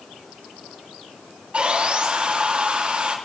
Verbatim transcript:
(no speech)